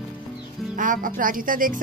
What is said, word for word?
आप अपराजिता देख